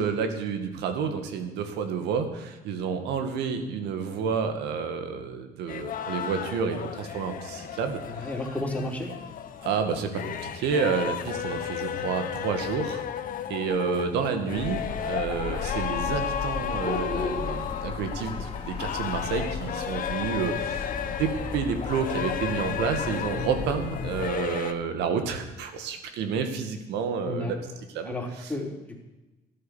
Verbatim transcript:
L'axe du, du Prado, donc c'est une deux fois deux voies. Ils ont enlevé une voie euh, de, pour les voitures et l'ont transformée en piste cyclable. Et alors comment ça a marché? Ah bah c'est pas compliqué, euh, la piste elle a fait je crois trois jours. Et euh, dans la nuit, euh, c'est les habitants euh, d'un collectif des quartiers de Marseille qui sont venus euh, découper des plots qui avaient été mis en place et ils ont repeint euh, la route pour supprimer physiquement euh, la piste cyclable. Alors,